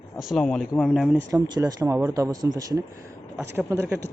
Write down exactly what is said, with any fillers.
আসসালামু আলাইকুম, আমি নামিন ইসলাম চলে আসলাম আবারও তাবাসসুম ফ্যাশনে। আজকে আপনাদেরকে একটা